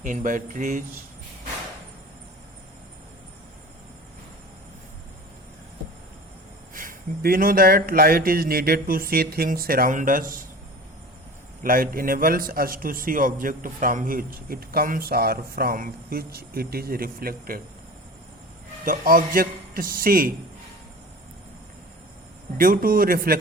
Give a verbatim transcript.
in batteries, we know that light is needed to see things around us. Light enables us to see objects from which it comes or from which it is reflected. The object see due to reflection